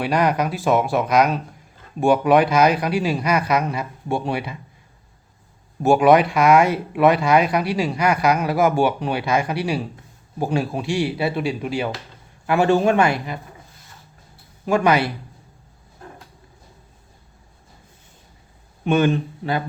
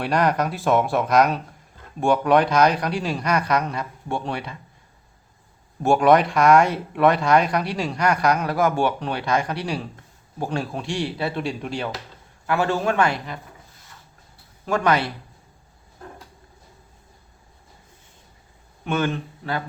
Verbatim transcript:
หน่วยหน้าครั้งที่สองสองครั้งบวกร้อยท้ายครั้งที่หนึ่งห้าครั้งนะครับบวกหน่วยบวกร้อยท้ายร้อยท้ายครั้งที่หนึ่งห้าครั้งแล้วก็บวกหน่วยท้ายครั้งที่หนึ่งบวกหนึ่งคงที่ได้ตัวเด่นตัวเดียวเอามาดูงวดใหม่ครับงวดใหม่หมื่นนะครับ